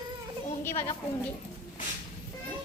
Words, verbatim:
पुंगी बघा पुंगी.